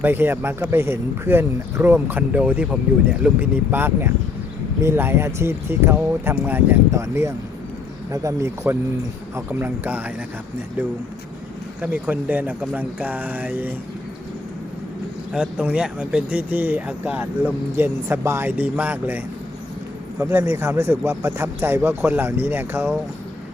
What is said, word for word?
ไปขยับมาก็ไปเห็นเพื่อนร่วมคอนโดที่ผมอยู่เนี่ยลุมพินีพาร์คเนี่ยมีหลายอาชีพที่เขาทำงานอย่างต่อเนื่องแล้วก็มีคนออกกำลังกายนะครับเนี่ยดูก็มีคนเดินออกกำลังกายแล้วตรงเนี้ยมันเป็นที่ที่อากาศลมเย็นสบายดีมากเลยผมเลยมีความรู้สึกว่าประทับใจว่าคนเหล่านี้เนี่ยเขา